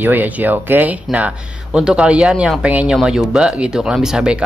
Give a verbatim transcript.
Yo ya cuy, oke. Nah, untuk kalian yang pengen nyoba-nyoba gitu, kalian bisa backup